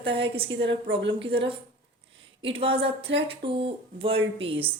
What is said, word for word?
है किसकी तरफ, प्रॉब्लम की तरफ। It was a threat to world peace,